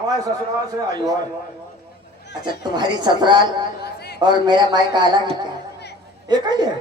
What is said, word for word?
हमारे ससुराल से आई हो। अच्छा तुम्हारी ससुराल और मेरा मायका अलग है क्या? एक ही है।